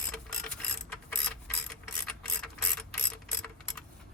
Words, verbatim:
(no speech)